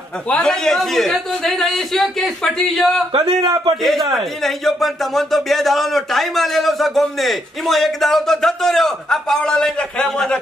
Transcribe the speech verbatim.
case પટી ગયો કદી ના પટી જાય પટી નહીં જો પણ તમને તો બે દાડાનો ટાઈમ આલેલો છે ગોમને એમાં એક દાડો તો જતો રહ્યો આ પાવડા લઈને ખેમો